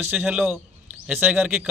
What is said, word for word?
స్టేషన్లో ఎస్ఐ గారికి